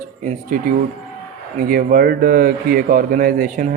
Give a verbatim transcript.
institute ये world की एक ऑर्गेनाइजेशन है